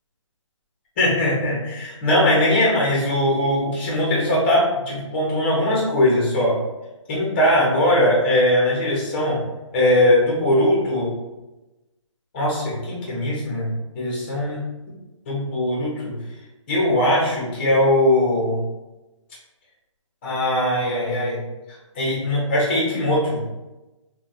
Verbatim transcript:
Não, mas nem é mais. O, o, o Kishimoto ele só tá, tipo, pontuando algumas coisas só. Quem tá agora é, na direção é, do Boruto. Nossa, quem que é mesmo? Direção do Boruto. Eu acho que é o. Ai, ai, ai. É, não, acho que é Ikimoto.